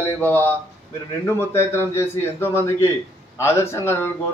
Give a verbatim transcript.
బాబా మీరు నిండు ముత్తైతనం చేసి ఎంతో మందికి ఆదర్శంగా